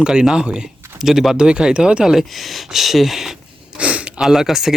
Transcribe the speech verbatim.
কারী না হয়ে যদি বাধ্য হয়ে খাইতে হয় তাহলে সে আল্লাহর কাছ থেকে